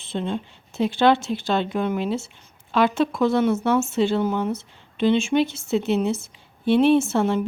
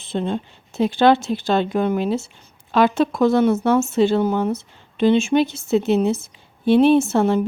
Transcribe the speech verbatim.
görüntüsünü tekrar tekrar görmeniz, artık kozanızdan sıyrılmanız, dönüşmek istediğiniz yeni insanın